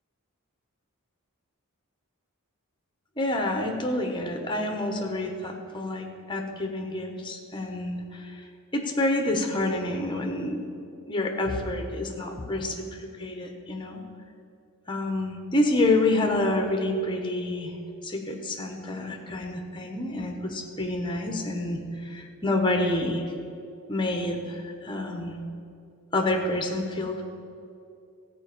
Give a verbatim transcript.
Yeah, I totally get it. I am also very thoughtful, like at giving gifts, and it's very disheartening when your effort is not reciprocated. You know, um, this year we had a really pretty Secret Santa kind of thing, and it was pretty nice, and nobody made um, other person feel